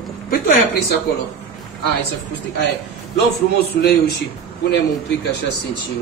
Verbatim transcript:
Păi tu ai aprins acolo. Hai să fii, hai. Luăm frumos uleiul și punem un pic așa sincer.